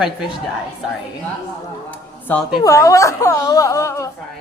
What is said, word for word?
Fried fish, guys. Sorry. Salty fried fish.